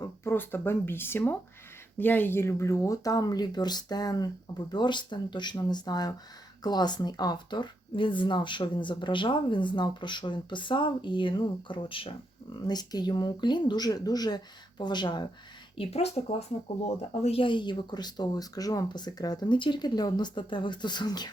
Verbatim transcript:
просто бомбісімо. Я її люблю. Там Лі Бюрстен або Бюрстен, точно не знаю, класний автор. Він знав, що він зображав, він знав, про що він писав. І, ну, коротше, низький йому уклін, дуже, дуже поважаю. І просто класна колода. Але я її використовую, скажу вам по секрету, не тільки для одностатевих стосунків,